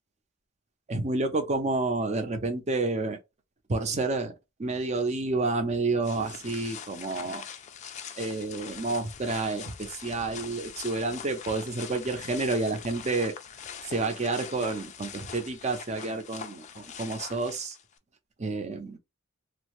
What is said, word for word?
Es muy loco como de repente, por ser medio diva, medio así como eh, mostra, especial, exuberante, podés hacer cualquier género y a la gente se va a quedar con, con tu estética, se va a quedar con, con cómo sos. Eh,